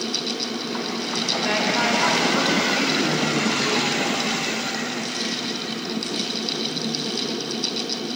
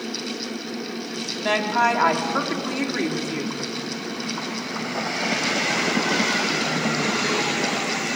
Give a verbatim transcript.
Mankind are perfectly